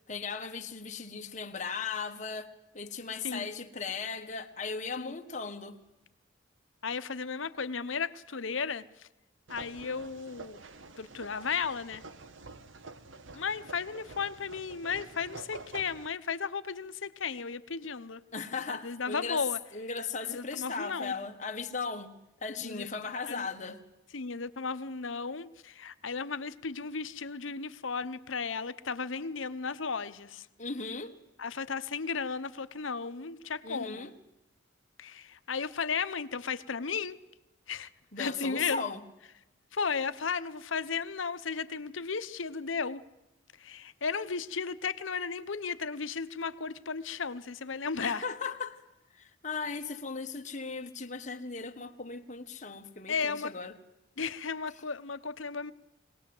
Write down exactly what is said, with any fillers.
Pegava vestido, vestidinhos que lembrava, eu tinha umas saias Sim. de prega, aí eu ia montando. Aí eu fazia a mesma coisa. Minha mãe era costureira, aí eu torturava ela, né? Mãe, faz uniforme pra mim. Mãe, faz não sei o quê. Mãe, faz a roupa de não sei quem. Eu ia pedindo. Às vezes dava engra... boa. Engraçado se prestava um ela. A vez não, tadinha, foi arrasada. Sim, às vezes eu tomava um não. Aí ela uma vez pediu um vestido de uniforme pra ela que tava vendendo nas lojas. Uhum. Aí eu falei, tava sem grana. Falou que não, não tinha como. Uhum. Aí eu falei, é, mãe, então faz pra mim. Deu assim solução. Mesmo? Foi, ela falou, ah, não vou fazer não, você já tem muito vestido, deu. Era um vestido até que não era nem bonito, era um vestido de uma cor de pano de chão, não sei se você vai lembrar. Ah, você falando isso, eu tive, tive uma jardineira com uma cor meio pano de chão, fiquei meio é triste uma, agora. É uma cor, uma cor que lembra